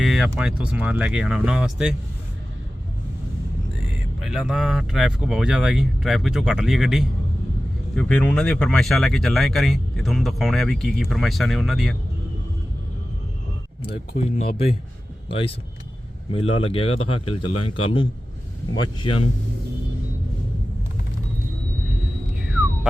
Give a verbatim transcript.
ਆਪਾਂ ਇੱਥੋਂ ਸਮਾਨ ਲੈ ਕੇ ਜਾਣਾ ਉਹਨਾਂ ਵਾਸਤੇ। ਤੇ ਪਹਿਲਾਂ ਤਾਂ ਟ੍ਰੈਫਿਕ ਬਹੁਤ ਜ਼ਿਆਦਾ ਹੈਗੀ, ਟ੍ਰੈਫਿਕ ਚੋਂ ਕੱਢ ਲਈਏ ਗੱਡੀ ਤੇ ਫਿਰ ਉਹਨਾਂ ਦੀਆਂ ਫਰਮਾਇਸ਼ਾਂ ਲੈ ਕੇ ਚੱਲਾਂਗੇ ਘਰੇ ਤੇ ਤੁਹਾਨੂੰ ਦਿਖਾਉਣੇ ਆ ਵੀ ਕੀ ਕੀ ਫਰਮਾਇਸ਼ਾਂ ਨੇ ਉਹਨਾਂ ਦੀਆਂ। ਦੇਖੋ ਜੀ ਨਾਭੇ ਗਾਇਸ ਮੇਲਾ ਲੱਗਿਆ ਗਾ, ਦਿਖਾ ਕੇ ਚੱਲਾਂਗੇ ਕੱਲ ਨੂੰ ਬੱਚਿਆਂ ਨੂੰ।